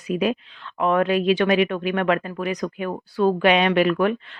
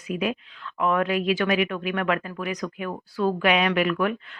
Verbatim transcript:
सीधे। और ये जो मेरी टोकरी में बर्तन पूरे सूखे सूख गए हैं बिल्कुल।